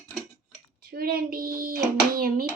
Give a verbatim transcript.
చూడండి, ఎమ్మి ఎమ్మి